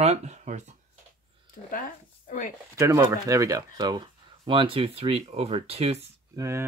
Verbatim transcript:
Front or to the back? Wait. Turn them over. There we go. So one, two, three, over two. Uh,